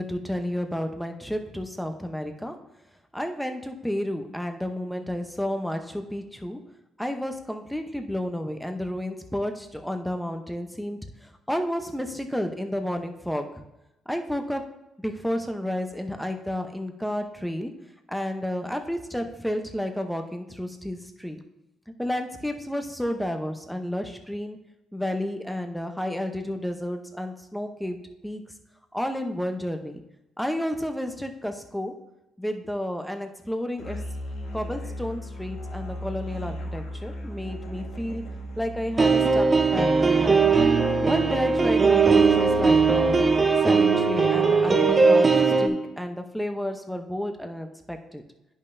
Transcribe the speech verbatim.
To tell you about my trip to South America. I went to Peru, and the moment I saw Machu Picchu, I was completely blown away, and the ruins perched on the mountain seemed almost mystical in the morning fog. I woke up before sunrise in Aita Inca Trail, and uh, every step felt like a walking through history. The landscapes were so diverse and lush green valley and uh, high altitude deserts and snow capped peaks all in one journey. I also visited Cusco with the and exploring its cobblestone streets and the colonial architecture made me feel like I had stepped back in time. One village where was like a cemetery and the alpaca stick and the flavors were bold and unexpected.